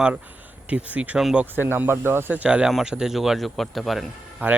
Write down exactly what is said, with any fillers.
আমার ডিসক্রিপশন বক্সের নাম্বার দেওয়া আছে, চাইলে আমার সাথে যোগাযোগ করতে পারেন। আর